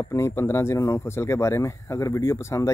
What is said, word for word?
अपनी पंद्रह जीरो नौ फसल के बारे में। अगर वीडियो पसंद आई